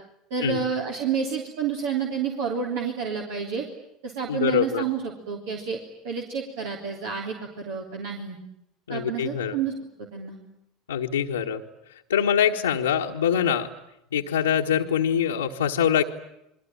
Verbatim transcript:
तर हं. अ, असे मेसेज पण दुसऱ्यांना त्यांनी फॉरवर्ड नाही करायला पाहिजे. तसं आपण त्यांना बरोबर. सांगू शकतो, की असे पहिले चेक करा त्याचं आहे का खरं का नाही? तर आपण अगदी असं खरं. समजू शकतो त्यांना. अगदी खरं. तर मला एक सांगा, बघा ना, एखादा जर कोणी अ, फसवला